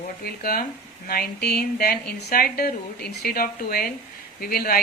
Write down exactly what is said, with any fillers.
What will come? nineteen. Then inside the root, instead of twelve, we will write